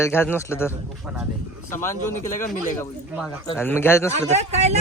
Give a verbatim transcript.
घ्यायचं नसलं तर सामान जो निकलेगा मिलेगा. आणि मग घ्यायचं नसलं तर